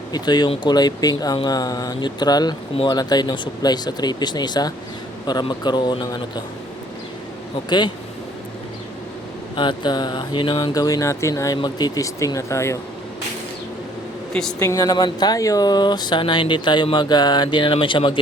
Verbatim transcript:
Ito yung kulay pink, ang uh, neutral. Kumuha lang tayo ng supply sa three piece na isa para magkaroon ng ano to. Okay? At uh, yun ang gawin natin ay magti-testing na tayo. Testing na naman tayo. Sana hindi tayo mag uh, hindi na naman siya mag